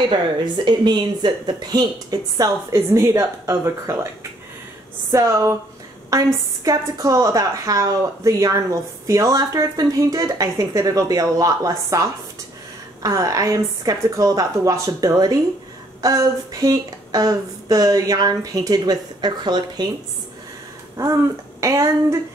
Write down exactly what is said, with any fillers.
fibers, it means that the paint itself is made up of acrylic. So I'm skeptical about how the yarn will feel after it's been painted. I think that it'll be a lot less soft. Uh, I am skeptical about the washability of paint of the yarn painted with acrylic paints. Um, and